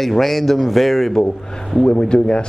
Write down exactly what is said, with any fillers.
a random variable when we're doing our